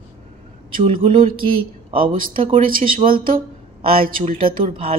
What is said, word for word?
চুলগুলোর কি অবস্থা করেছিস বলতো? আয়, চুলটা তোর ভালো